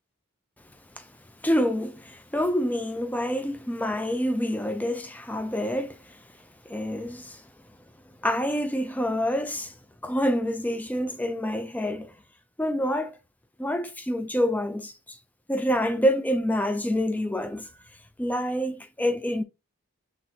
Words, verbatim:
True. No, meanwhile, my weirdest habit is I rehearse conversations in my head. No, not not future ones, random imaginary ones. Like an